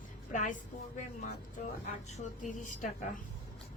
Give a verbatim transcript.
Price পড়বে মাত্র আটশো তিরিশ টাকা।